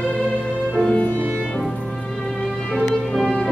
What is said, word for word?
(no speech)